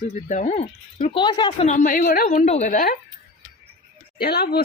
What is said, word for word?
చూపిద్దాము. ఇప్పుడు కోసేస్తున్న అమ్మాయి కూడా ఉండవు కదా, ఎలా